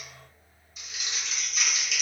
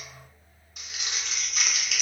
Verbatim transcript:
(no speech)